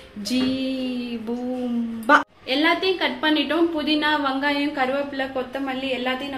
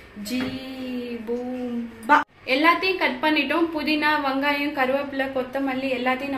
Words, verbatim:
ஜீ boom பா. எல்லாத்தையும் cut பண்ணிட்டோம். புதினா, வெங்காயம், கருவேப்பிலை, கொத்தமல்லி எல்லாத்தையும்